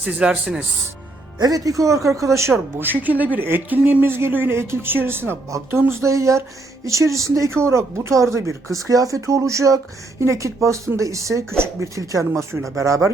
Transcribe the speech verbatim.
sizlersiniz. Evet ilk olarak arkadaşlar bu şekilde bir etkinliğimiz geliyor. Yine etkinlik içerisine baktığımızda eğer içerisinde ilk olarak bu tarzda bir kız kıyafeti olacak. Yine kit bastığında ise küçük bir tilki animasyonuyla beraber